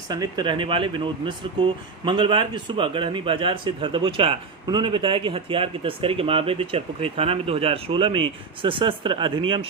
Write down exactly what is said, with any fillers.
सन्निहित रहने वाले विनोद मिश्र को मंगलवार की सुबह गढ़हनी बाजार से धर दबोचा। उन्होंने बताया कि हथियार की तस्करी के मामले में चरपोखरी थाना में दो हज़ार सोलह में सशस्त्र अधिनियम